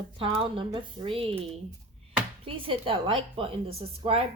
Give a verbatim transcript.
Pile number three. Please hit that like button, the subscribe